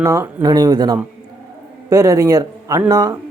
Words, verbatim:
அண்ணா நினைவு தினம். பேரறிஞர் அண்ணா